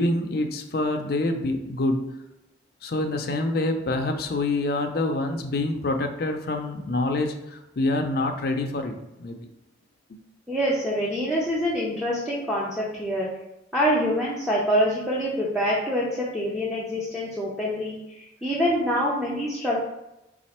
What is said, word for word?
doing it's for their be- good. So, in the same way, perhaps we are the ones being protected from knowledge we are not ready for it, maybe. Yes, readiness is an interesting concept here. Are humans psychologically prepared to accept alien existence openly? Even now, many struggle